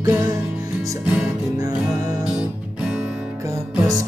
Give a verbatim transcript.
sa atin na kapas